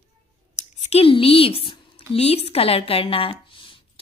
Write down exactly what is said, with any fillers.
इसके leaves leaves colour करना है।